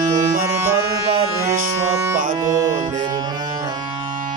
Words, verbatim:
তোমার দরবারে সব পাগলের